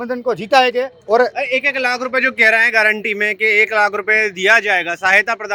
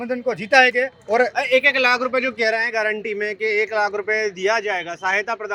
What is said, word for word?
को जीता है कि और एक एक लाख रुपए जो कह रहे हैं गारंटी में कि एक लाख रुपए दिया जाएगा सहायता प्रदान